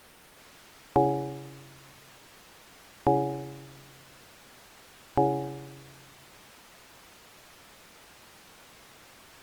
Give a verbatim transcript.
(no speech)